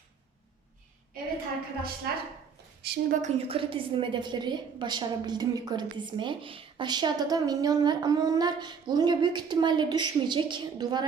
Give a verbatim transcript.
Evet arkadaşlar. Şimdi bakın yukarı dizdim hedefleri. Başarabildim yukarı dizmeye. Aşağıda da minyon var ama onlar vurunca büyük ihtimalle düşmeyecek. Duvara